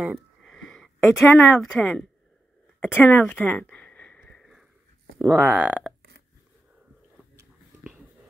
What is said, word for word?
ten. A ten out of ten. A ten out of ten. What?